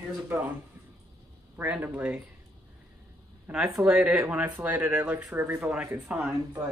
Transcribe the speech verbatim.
Here's a bone, randomly. And I filleted it. When I filleted it, I looked for every bone I could find, but